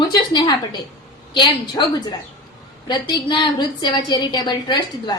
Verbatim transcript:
હું છું સ્નેહા પટેલ. કેમ છો ગુજરાત? પ્રતિજ્ઞા વૃદ્ધ સેવા ચેરિટેબલ ટ્રસ્ટ દ્વારા